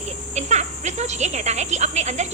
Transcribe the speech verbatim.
In fact, research ये कहता है कि अपने अंदर